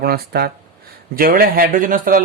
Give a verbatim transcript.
असतात. ज्यावेळेला हायड्रोजन असतात